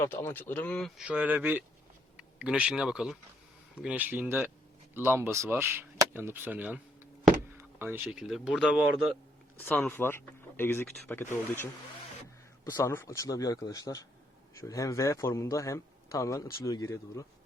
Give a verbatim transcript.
Anlattıklarım şöyle bir güneşliğine bakalım. Güneşliğinde lambası var. Yanıp sönen. Aynı şekilde. Burada bu arada sunroof var. Executive paketi olduğu için. Bu sunroof açılabiliyor arkadaşlar. Şöyle hem V formunda hem tamamen açılıyor geriye doğru.